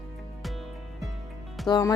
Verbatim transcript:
তো আমার